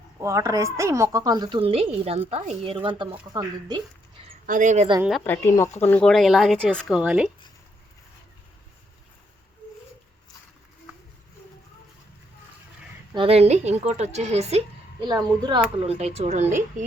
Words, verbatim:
Water వేస్తే ఈ మొక్కకు అందుతుంది. ఇదంతా ఈ ఎరువంతా మొక్కకు అందుద్ది. అదేవిధంగా ప్రతి మొక్కను కూడా ఇలాగే చేసుకోవాలి. అదండి. ఇంకోటి వచ్చేసేసి ఇలా ముదురు ఆకులు ఉంటాయి చూడండి.